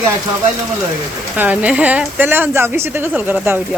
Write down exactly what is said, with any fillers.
সবাই লোমল হয়ে গেছে। হ্যাঁ তাহলে এখন যাও, বৃষ্টিতে গোসল করো, দাও দিয়া